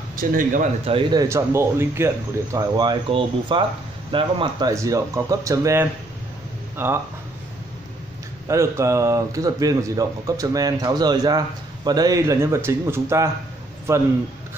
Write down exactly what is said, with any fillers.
Trên hình các bạn thấy đây chọn bộ linh kiện của điện thoại của Eco Bufast đã có mặt tại di động cao cấp chấm vn. Đó, đã được uh, kỹ thuật viên của di động cao cấp chấm vn tháo rời ra. Và đây là nhân vật chính của chúng ta. Phần